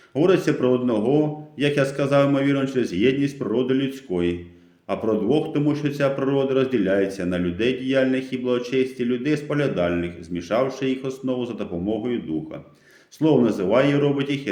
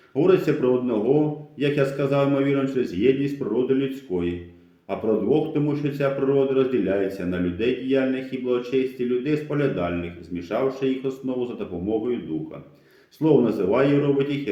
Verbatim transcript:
Говориться про одного, як я сказав, ймовірно, через єдність природи людської, а про двох, тому що ця природа розділяється на людей діяльних і благочесті, людей споглядальних, змішавши їх основу за допомогою Духа. Слово називає і робить їх